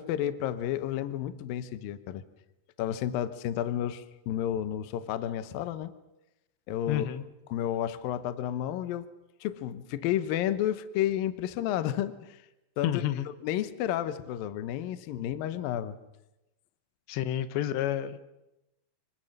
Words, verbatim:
esperei pra ver, eu lembro muito bem esse dia, cara. Eu tava sentado, sentado no meu, no meu, no sofá da minha sala, né? Eu Uhum. com meu achocolatado na mão e eu, tipo, fiquei vendo e fiquei impressionado. Tanto que eu nem esperava esse crossover, nem assim, nem imaginava. Sim, pois é.